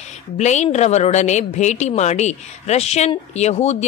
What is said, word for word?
blind ರವರೊಡನೆ ಭೇಟಿ ಮಾಡಿ Russian ಯಹೂದ್ಯ